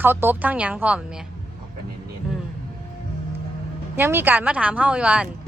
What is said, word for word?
เขาตบทั้งยังพร้อมไหมยังมีการมาถามเฮาอยู่ว่า